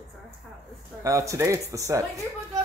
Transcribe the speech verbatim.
It's our house. Uh, today it's the set.